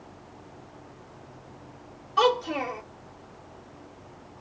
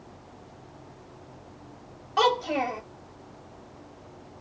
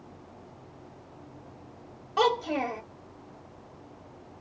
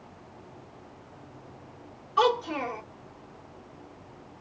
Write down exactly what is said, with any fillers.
Enter.